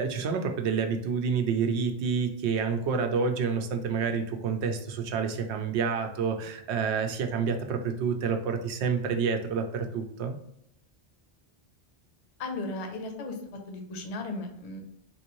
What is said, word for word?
E ci sono proprio delle abitudini, dei riti che ancora ad oggi, nonostante magari il tuo contesto sociale sia cambiato, ehm, sia cambiata proprio tu, te lo porti sempre dietro dappertutto? Allora, in realtà questo fatto di cucinare me mhmm,